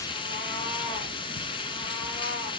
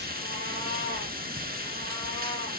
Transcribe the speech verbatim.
(no speech)